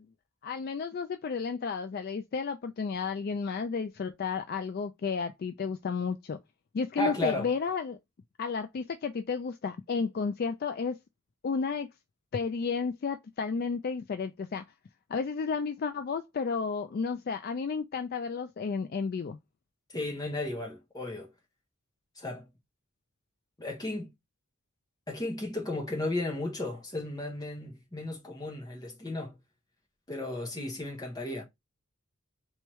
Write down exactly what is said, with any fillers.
Al menos no se perdió la entrada, o sea, le diste la oportunidad a alguien más de disfrutar algo que a ti te gusta mucho. Y es que Ah, no sé, claro. ver al, al artista que a ti te gusta en concierto es una experiencia totalmente diferente. O sea, a veces es la misma voz, pero no sé, a mí me encanta verlos en, en vivo. Sí, no hay nadie igual, obvio. O sea, aquí, en- aquí en Quito como que no viene mucho, o sea, es más- men- menos común el destino, pero sí, sí me encantaría.